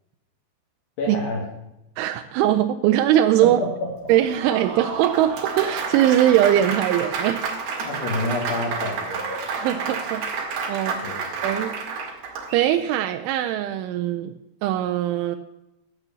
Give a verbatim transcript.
你北海岸。好，我刚刚想说北海道是不是有点太远了？那可能要搭船。哦，嗯，北海岸，嗯，